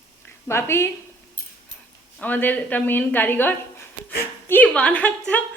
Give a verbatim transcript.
বাপি আমাদের এটা মেন কারিগর, কি বানাচ্ছ?